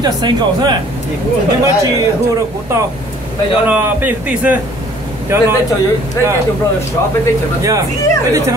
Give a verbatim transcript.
叫生狗是吧？另外去后头古道，叫那贝蒂斯，叫那叫有那那叫做小贝蒂什么？呀，贝蒂什么？